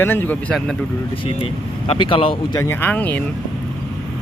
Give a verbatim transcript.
Kalian juga bisa neduh dulu di sini. Tapi kalau hujannya angin,